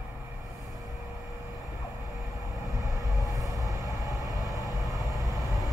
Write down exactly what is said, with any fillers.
(no speech)